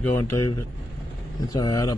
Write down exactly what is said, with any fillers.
Going, David. It's all right.